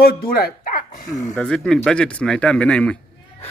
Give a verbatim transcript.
Odura. Mm, does it mean budget is mnaitambe na imwe?